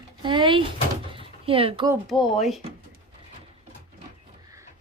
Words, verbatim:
Hey, yeah, good boy.